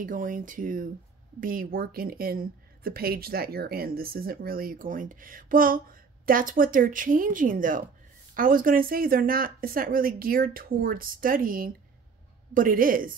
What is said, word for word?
going to be working in the page that you're in. This isn't really going to, well, that's what they're changing though. I was going to say they're not, it's not really geared towards studying, but it is.